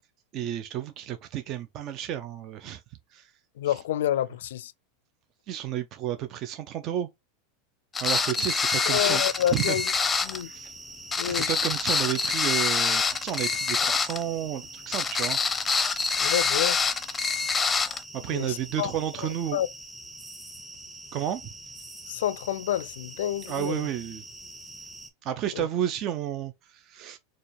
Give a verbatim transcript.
Et je t'avoue qu'il a coûté quand même pas mal cher. Hein. Genre combien là pour six? six, on a eu pour à peu près cent trente euros. Alors que tu sais, c'est pas comme ça. On... C'est pas comme si on avait pris, euh... si on avait pris des trois cents, des trucs simples, tu vois. Ouais, ouais. Après, il y en avait deux trois d'entre nous. Comment? cent trente balles, c'est dingue. Ah ouais, ouais. Après, je t'avoue aussi, on...